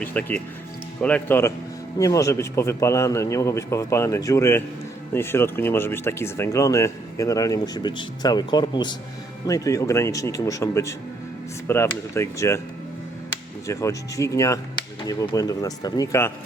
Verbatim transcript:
być taki kolektor, nie może być powypalany, nie mogą być powypalane dziury, no i w środku nie może być taki zwęglony, generalnie musi być cały korpus, no i tutaj ograniczniki muszą być sprawne tutaj, gdzie, gdzie chodzi dźwignia, żeby nie było błędów nastawnika.